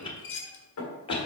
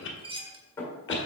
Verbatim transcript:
(no speech)